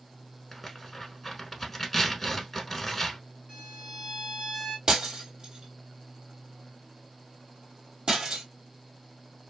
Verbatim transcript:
(no speech)